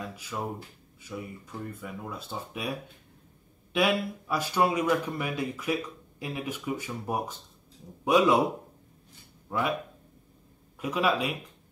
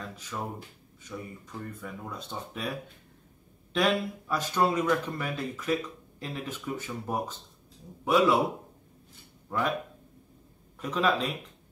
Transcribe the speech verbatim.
and show show you proof and all that stuff there, then I strongly recommend that you click in the description box below, right? Click on that link